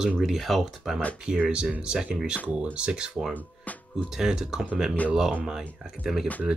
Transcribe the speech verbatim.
wasn't really helped by my peers in secondary school and sixth form, who tended to compliment me a lot on my academic ability.